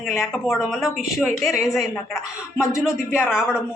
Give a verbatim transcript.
లేకపోవడం వల్ల ఒక ఇష్యూ అయితే రేజ్ అయింది అక్కడ. మధ్యలో దివ్య రావడము,